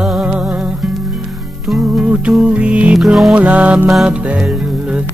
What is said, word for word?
Tout, tout, y glon là, ma belle.